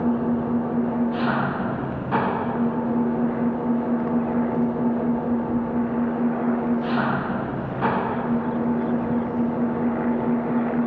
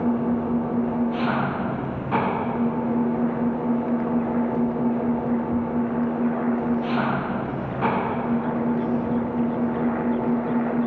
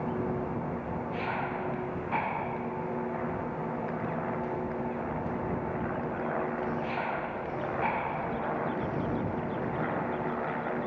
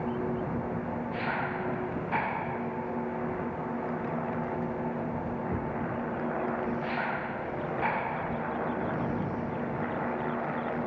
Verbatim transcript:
(no speech)